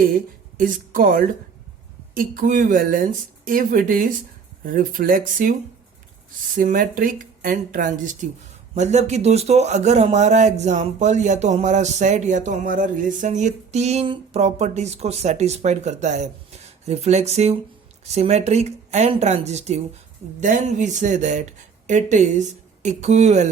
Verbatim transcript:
is called equivalence if it is reflexive, symmetric and transitive। मतलब कि दोस्तों अगर हमारा एग्जाम्पल या तो हमारा सेट या तो हमारा रिलेशन ये तीन प्रॉपर्टीज को सेटिस्फाइड करता है, reflexive, symmetric and transitive, then we say that it is equivalent